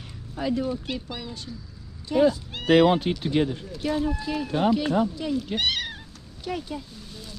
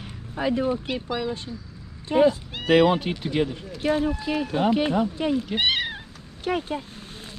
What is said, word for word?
Hadi okey paylaşın. Gel. Yes, they want to eat together. Gel okey, okey. Gel. Gel, gel, gel.